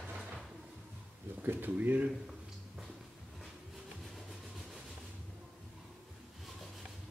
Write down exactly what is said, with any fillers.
Lo que estuviera.